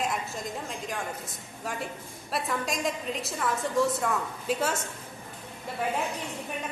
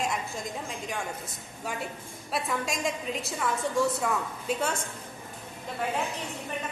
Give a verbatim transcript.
actually the meteorologist. Got it? But sometimes that prediction also goes wrong because the weather is dependent